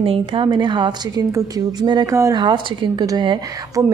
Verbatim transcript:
नहीं था। मैंने हाफ़ चिकन को क्यूब्स में रखा और हाफ़ चिकन को जो है वो